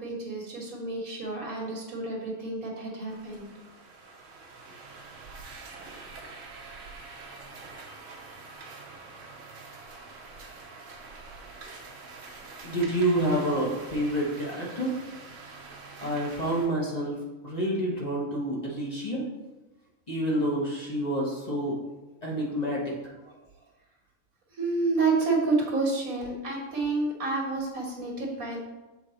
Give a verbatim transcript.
pages just to make sure I understood everything that had happened. Did you have a favorite character? I found myself really drawn to Alicia, even though she was so enigmatic. Hmm, that's a good question. I think I was fascinated by